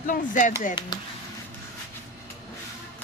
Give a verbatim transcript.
Tatlong zezen.